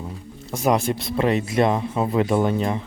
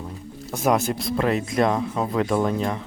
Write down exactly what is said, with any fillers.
Засіб спрей для видалення